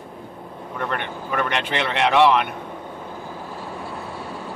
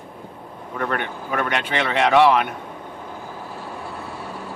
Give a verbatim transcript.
whatever, whatever that trailer had on.